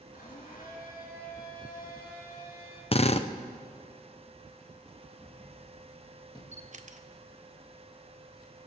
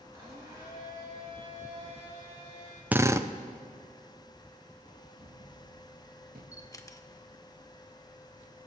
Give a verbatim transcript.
(no speech)